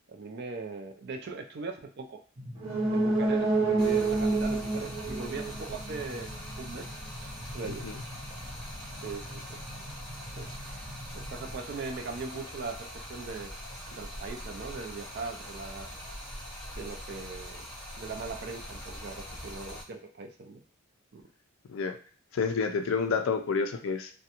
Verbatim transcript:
A mí me... De hecho, estuve hace poco en Bucarest, estuve en la capital de Bucarest y volví hace poco, hace un mes, estuve allí. Ujú. Sí, sí, sí. Entonces, por eso me, me cambió mucho la percepción de, de los países, ¿no? Del viajar, de la, de lo que, de la mala prensa, entonces, a veces tienen ciertos países, ¿no? Mm. Ya. Sabes, mira, te traigo un dato curioso que es,